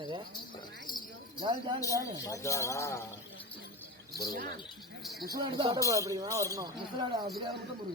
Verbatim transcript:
வரணும்.